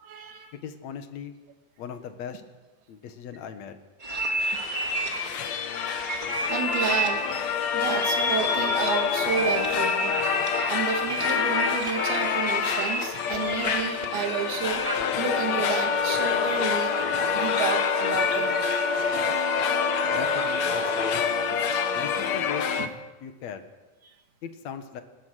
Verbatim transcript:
It is honestly one of the best decision I made. I'm glad that's working out so well for you. I'm definitely going to reach out to my friends and maybe I'll also look into that server league we talked about it. That would be awesome. And support if you can. It sounds like